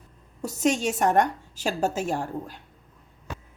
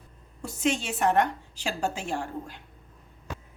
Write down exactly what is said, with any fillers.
उससे ये सारा शरबत तैयार हुआ है।